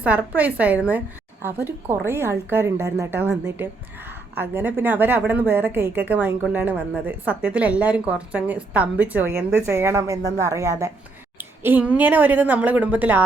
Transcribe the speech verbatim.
സർപ്രൈസായിരുന്നു. അവർ കുറേ ആൾക്കാരുണ്ടായിരുന്നു കേട്ടോ വന്നിട്ട്. അങ്ങനെ പിന്നെ അവരവിടെ നിന്ന് വേറെ കേക്കൊക്കെ വാങ്ങിക്കൊണ്ടാണ് വന്നത്. സത്യത്തിൽ എല്ലാവരും കുറച്ചങ്ങ് സ്തംഭിച്ചു പോയി, എന്ത് ചെയ്യണം എന്നൊന്നും അറിയാതെ. ഇങ്ങനെ ഒരിത് നമ്മളെ കുടുംബത്തിൽ